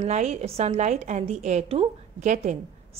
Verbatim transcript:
light, sunlight and the air to get in.